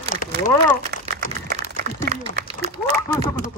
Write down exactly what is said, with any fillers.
와! 이태리요. 와, 쏙, 쏙, 쏙.